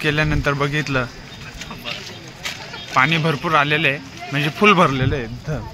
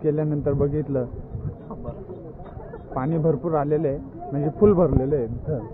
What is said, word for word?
केल्यानंतर बघितलं पाणी भरपूर आलेलं आहे, म्हणजे फुल भरलेलं आहे.